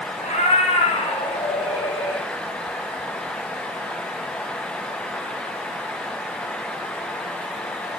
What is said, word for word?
(no speech)